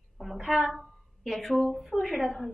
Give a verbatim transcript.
我们看，列出复式的统计。